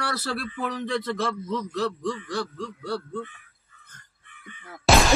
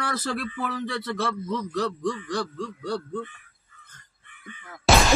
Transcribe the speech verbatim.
सगळे पळून जायचं गप गुप गप गुप गप गुप गप गुप